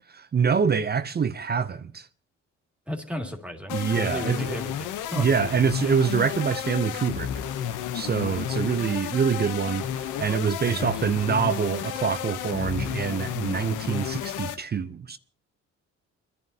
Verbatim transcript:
No, they actually haven't. That's kind of surprising. Yeah, it, oh. yeah, and it's it was directed by Stanley Kubrick, so it's a really really good one, and it was based off the novel A Clockwork Orange in nineteen sixty-two.